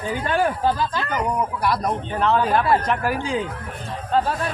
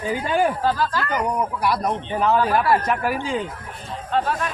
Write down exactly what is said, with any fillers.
એવી ચાલે પૈસા કરી દે.